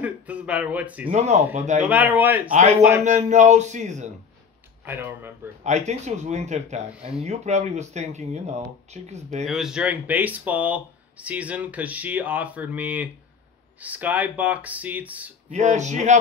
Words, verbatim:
It doesn't matter what season. No, no, but I, no matter what. I want to know season. I don't remember. I think it was winter time, and you probably was thinking, you know, chick is big. It was during baseball season because she offered me skybox seats. Yeah, she have.